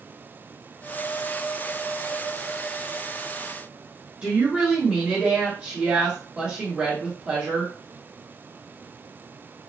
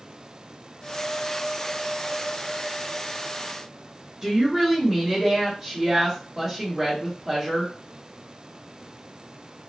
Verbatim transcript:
Do you really mean it, Aunt? She asked, flushing red with pleasure.